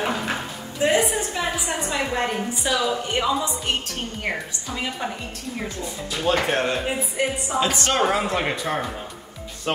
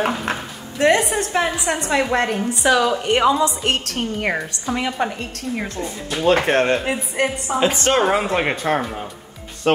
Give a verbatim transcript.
This has been since my wedding, so almost eighteen years. Coming up on eighteen years old. Look at it. It's it's. Um, it still runs like a charm though.